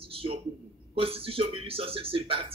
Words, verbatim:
Pour constitution ministre c'est bâti